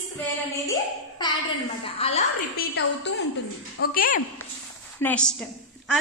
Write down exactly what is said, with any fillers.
Square అనేది pattern అన్నమాట. అలా రిపీట్ అవుతూ ఉంటుంది. Okay, next